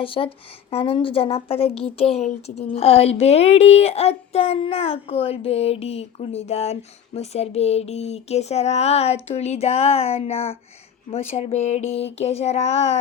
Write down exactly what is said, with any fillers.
ಅಶ್ವಥ್, ನಾನೊಂದು ಜನಪದ ಗೀತೆ ಹೇಳ್ತಿದ್ದೀನಿ. ಅಲ್ಬೇಡಿ ಅತ್ತನ್ನ ಕೋಲ್ಬೇಡಿ ಕುಣಿದಾನ್, ಮೊಸರ್ಬೇಡಿ ಕೆಸರ ತುಳಿದಾನ, ಮೊಸರ್ಬೇಡಿ ಕೆಸರ